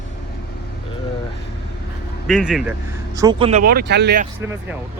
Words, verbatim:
benzinda. Shovqinda bor, kalla yaxshi ishlamas ekan avto.